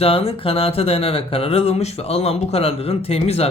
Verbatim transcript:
İddianın kanaate dayanarak karar alınmış ve alınan bu kararların temiz